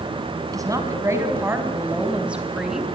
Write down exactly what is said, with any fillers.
Is not the greater part of the lowlands free?